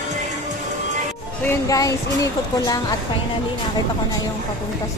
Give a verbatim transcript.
So yun guys, inikot ko lang at finally nakita ko na yung papunta